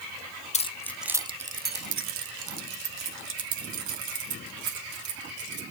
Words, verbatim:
(no speech)